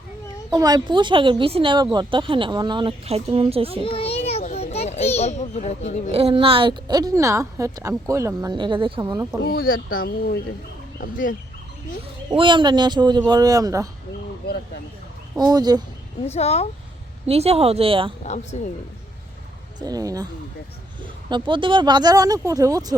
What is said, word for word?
ও মাই পুঁই শাকের বিছিনা এবার ভর্তা খাই না, আমার অনেক খাইতে মন চাইছে। না এটা না, আমি কইলাম মানে এটা দেখে মনে পড়লো ওই আমরা নিয়ে আসো, ওই যে বড় আমরা ও যে নিচে হও যে না প্রতিবার বাজার অনেক উঠে বুঝছো।